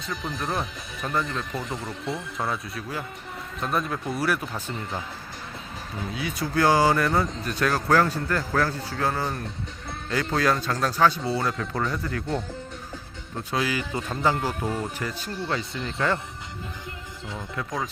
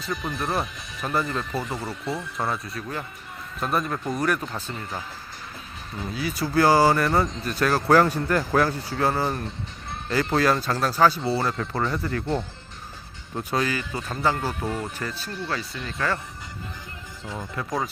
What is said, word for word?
하실 분들은 전단지 배포도 그렇고 전화 주시고요. 전단지 배포 의뢰도 받습니다. 음, 이 주변에는 이제 제가 고양시인데 고양시 주변은 에이 포 이하는 장당 사십오 원에 배포를 해드리고, 또 저희 또 담당도 또 제 친구가 있으니까요. 어, 배포를